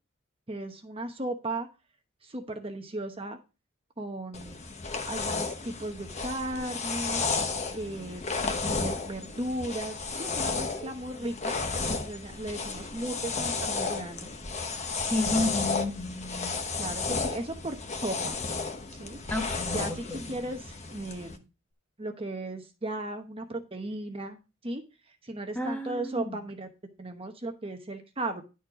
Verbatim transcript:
que es una sopa súper deliciosa con algunos tipos de carne, eh, también verduras. Sí, es una mezcla muy rica. Nosotros le le decimos mute santandereano. Ujú. Claro que sí, eso por sopa, ¿sí? Ya si tú quieres eh, lo que es ya una proteína, ¿sí? Si no eres tanto de Ah, sopa, mira, te- tenemos lo que es el cabro.